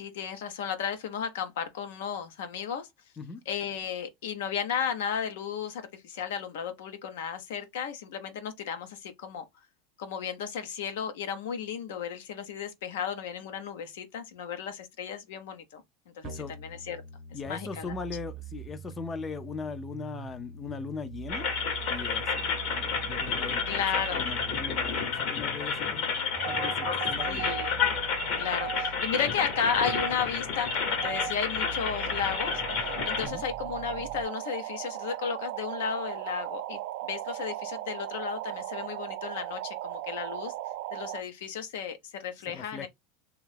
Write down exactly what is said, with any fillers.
Sí, tienes razón. La otra vez fuimos a acampar con unos amigos Ujú. eh, y no había nada, nada de luz artificial, de alumbrado público, nada cerca y simplemente nos tiramos así como, como viendo hacia el cielo y era muy lindo ver el cielo así despejado, no había ninguna nubecita, sino ver las estrellas bien bonito. Entonces sí, Eso, también es cierto, y es a eso mágica la noche. súmale, sí, eso súmale una luna, una luna llena, y es, yo creo que el paisaje Claro, nocturno que nosotros no pudiésemos apreciar en Bali. sí. Claro. Y mira que acá hay una vista, como te decía, hay muchos lagos, entonces Ujú. hay como una vista de unos edificios, si tú te colocas de un lado del lago y ves los edificios del otro lado, también se ve muy bonito en la noche, como que la luz de los edificios se, se Se refleja en refleja. el,